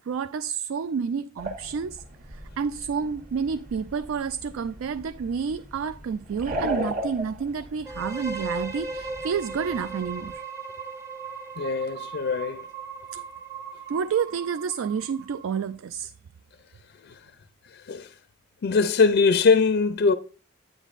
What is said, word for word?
brought us so many options and so many people for us to compare that we are confused, and nothing nothing that we have in reality feels good enough anymore. Yes, you're right. What do you think is the solution to all of this? The solution to